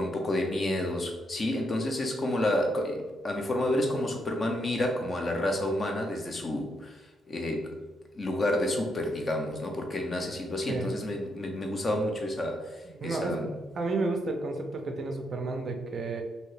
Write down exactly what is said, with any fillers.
un poco de miedos, ¿sí? Entonces es como la, a mi forma de ver es como Superman mira como a la raza humana desde su eh, lugar de súper, digamos, ¿no? Porque él nace siendo así, entonces Sí. me, me, me gustaba mucho esa, No, es- esa, a mí me gusta el concepto que tiene Superman de que